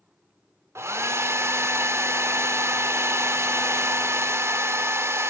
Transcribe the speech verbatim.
(no speech)